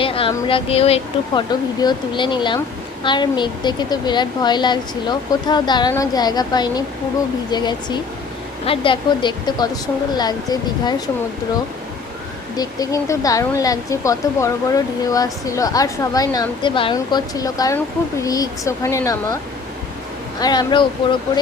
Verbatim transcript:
আমরা গিয়েও একটু ফটো ভিডিও তুলে নিলাম। আর মেঘ দেখে তো বিরাট ভয় লাগছিল, কোথাও দাঁড়ানোর জায়গা পাইনি, পুরো ভিজে গেছি। আর দেখো দেখতে কত সুন্দর লাগছে দীঘার সমুদ্র, দেখতে কিন্তু দারুণ লাগছে। কত বড় বড় ঢেউ আসছিল আর সবাই নামতে বারণ করছিল, কারণ খুব রিস্ক ওখানে নামা। আর আমরা ওপর ওপরে